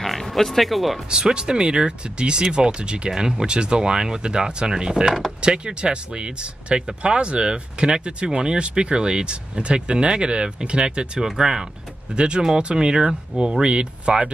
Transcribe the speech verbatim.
behind. Let's take a look. Switch the meter to D C voltage again, which is the line with the dots underneath it. Take your test leads, take the positive, connect it to one of your speaker leads, and take the negative and connect it to a ground. The digital multimeter will read five